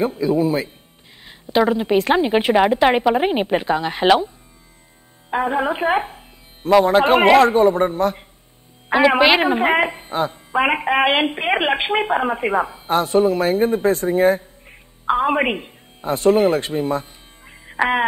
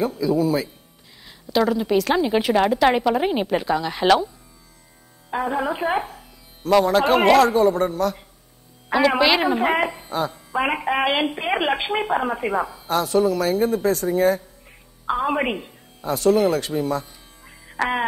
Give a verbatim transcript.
இது உண்மை. தொடர்ந்து பேசலாம். நிகழ்ச்சியோட அடுத்த அழைப்பாளர் இணைப்பில் இருக்காங்க. Hello hello sir. அம்மா வணக்கம். வாழ்க வளமுடன்மா. உங்க பேர் என்னம்மா? வணக்கம். என் பேர் லட்சுமி பரமசிவம். ஆ சொல்லுங்கம்மா. எங்க இருந்து பேசுறீங்க? ஆவடி. ஆ சொல்லுங்க லட்சுமிம்மா.